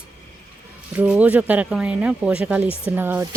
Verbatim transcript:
రోజు ఒక రకమైన పోషకాలు ఇస్తున్నా కాబట్టి